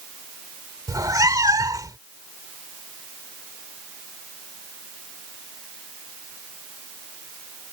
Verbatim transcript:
(no speech)